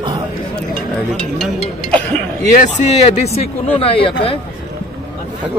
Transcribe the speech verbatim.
A S C A D C কোনো নাই ইয়াতে।